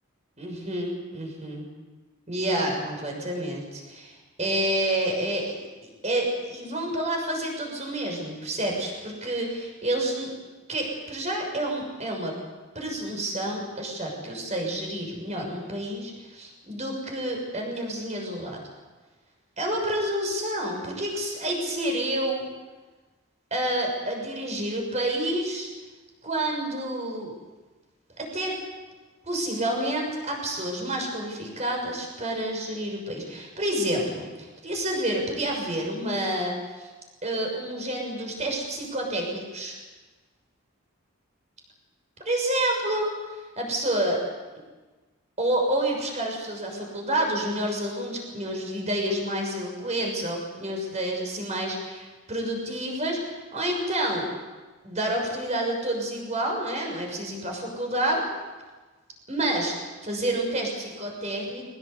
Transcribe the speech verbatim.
Uhum, uhum. Yeah, completamente. É, é- é- e vão para lá fazer todos o mesmo, percebes? Porque eles, que, para já é, um- é uma presunção achar que eu sei gerir melhor um país do que a minha vizinha do lado. É uma presunção. Porque é que se- hei de ser eu a, a dirigir o país quando até possivelmente há pessoas mais qualificadas para gerir o país? Por exemplo, podia haver, podia haver uma, uh, um género dos testes psicotécnicos. Por exemplo, a pessoa ou, ou ir buscar as pessoas à faculdade, os melhores alunos que tinham as ideias mais eloquentes ou que tinham as ideias assim mais produtivas, ou então dar oportunidade a todos igual, não é, não é preciso ir para a faculdade, mas fazer um teste psicotécnico